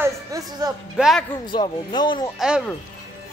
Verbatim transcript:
Guys, this is a backrooms level. No one will ever